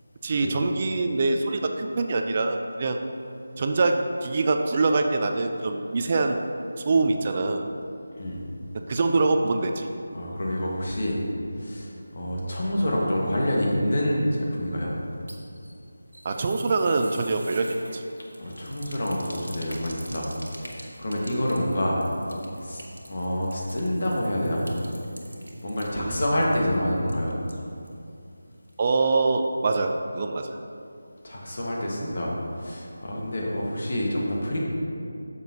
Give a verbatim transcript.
그치, 전기 내 소리가 큰 편이 아니라 그냥 전자기기가 굴러갈 때 나는 그런 미세한 소음 있잖아. 음. 그냥 그 정도라고 보면 되지. 어, 그럼 이거 혹시 어, 청소랑 좀 관련이 있는 제품인가요? 아, 청소랑은 전혀 관련이 없지. 어, 청소랑 어떤 전혀 연관이 있다. 그러면 이거는 뭔가 어, 쓴다고 해야 되나? 뭔가를 작성할 때 사용하는 건가요? 어, 맞아. 그건 맞아. 작성할 때 쓴다. 아 근데 어, 혹시 정답 플립